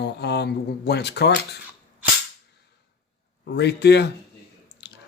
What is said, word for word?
on when it's cocked, right there.